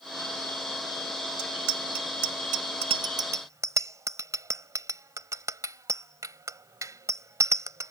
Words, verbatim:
(no speech)